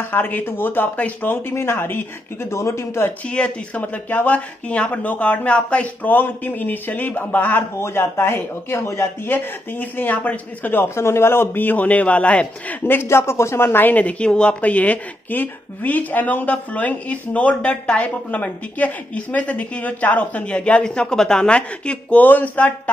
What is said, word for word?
हार गई तो वो तो आपका स्ट्रॉन्ग टीम ही ना हारी, क्योंकि दोनों टीम तो अच्छी है। तो इसका मतलब क्या हुआ कि यहाँ पर नॉकआउट में आपका स्ट्रॉन्ग टीम इनिशियली बाहर हो जाता है, ओके हो जाती है। तो इसलिए यहाँ पर इसका जो ऑप्शन होने वाला है वो बी होने वाला है। नेक्स्ट जो आपका क्वेश्चन नंबर नाइन है, देखिए वो आपका ये है कि which among the following is not the type of tournament. ठीक है, इसमें से देखिए जो चार ऑप्शन दिया गया, इसमें आपको बताना है कि कौन सा